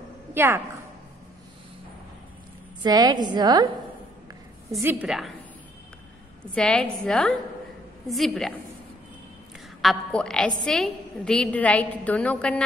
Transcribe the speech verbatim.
yak. Z is a zebra. Z is a zebra. आपको ऐसे read write दोनों करना